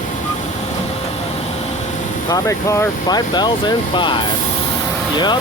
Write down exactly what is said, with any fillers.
Comment car five thousand five. Yep.